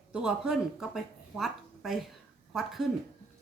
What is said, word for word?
ตัวเพิ่นก็ไปควัดไปควัดขึ้น